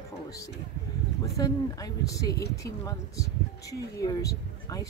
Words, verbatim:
policy. Within, I would say, eighteen months, two years, I